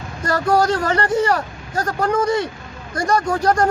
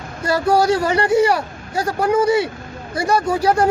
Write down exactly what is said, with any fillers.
ਤੇ ਅੱਗੋਂ ਉਹਦੀ ਵਰਨਾ ਕੀ ਆ ਇਸ ਪੰਨੂ ਦੀ ਕਹਿੰਦਾ ਗੋਜਾ ਤਾਂ